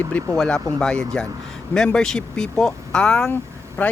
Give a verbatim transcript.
Libre po, wala pong bayad dyan. Membership fee po ang